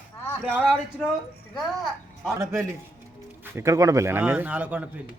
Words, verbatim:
ఇప్పుడు ఎవరు ఆడిచ్చినావు? కొండపల్లి. ఇక్కడ కొండపల్లి నాలుగు కొండపల్లి.